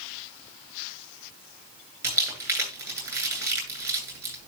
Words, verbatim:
(no speech)